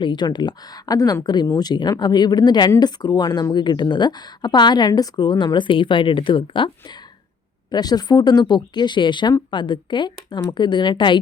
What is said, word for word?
Plate ഉണ്ടല്ലോ അത് നമുക്ക് റിമൂവ് ചെയ്യണം. അപ്പോൾ ഇവിടുന്ന് രണ്ട് സ്ക്രൂ ആണ് നമുക്ക് കിട്ടുന്നത്. അപ്പോൾ ആ രണ്ട് സ്ക്രൂ നമ്മൾ സേഫായിട്ട് എടുത്ത് വെക്കുക. പ്രഷർ ഫൂട്ട് ഒന്ന് പൊക്കിയ ശേഷം പതുക്കെ നമുക്ക് ഇതിങ്ങനെ ടൈറ്റ്